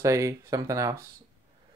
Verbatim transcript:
say something else.